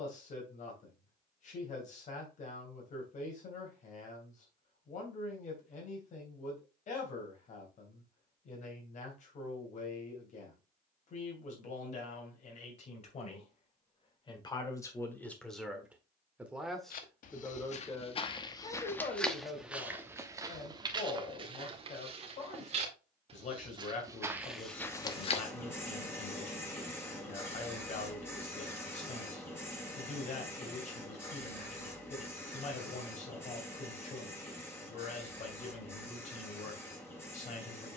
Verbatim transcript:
Alice said nothing. She had sat down with her face in her hands, wondering if anything would ever happen in a natural way again. The tree was blown down in eighteen twenty, and part of its wood is preserved. At last, the dodo said, "Everybody has one, and all must have prizes." His lectures were afterward published in Latin and English, and are highly valued as they stand. To do that for which he was beaten would be fitting. He might have worn himself out prematurely, whereas by giving him routine work, scientifically